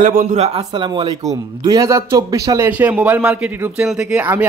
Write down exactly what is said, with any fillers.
Hello বন্ধুরা, আসসালামু আলাইকুম। দুই হাজার চব্বিশ সালে এসে মোবাইল মার্কেট ইউটিউব চ্যানেল থেকে আমি